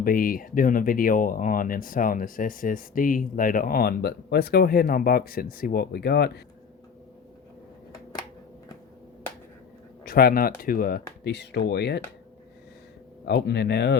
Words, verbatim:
be doing a video on installing this S S D later on, but let's go ahead and unbox it and see what we got. Try not to uh, destroy it. Opening it up.